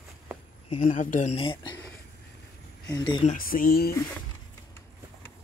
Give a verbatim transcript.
And I've done that. And then I seen